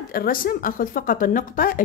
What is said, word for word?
الرسم أخذ فقط النقطة